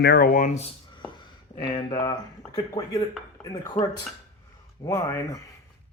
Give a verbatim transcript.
narrow ones, and uh, I couldn't quite get it in the correct line.